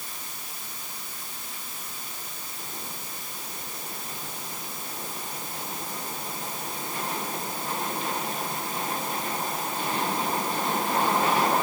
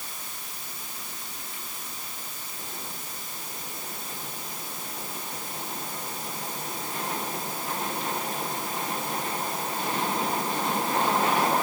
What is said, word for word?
(no speech)